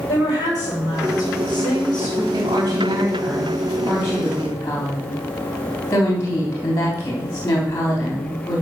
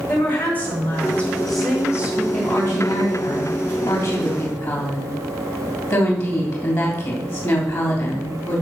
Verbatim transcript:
They were handsome lads, since if Archie married her, Archie would be a paladin. Though indeed, in that case, no paladin